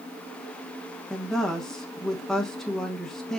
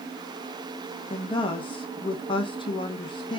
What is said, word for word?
And thus, with us to understand